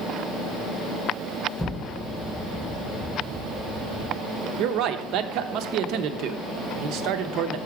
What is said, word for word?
You're right. That cut must be attended to. He started toward the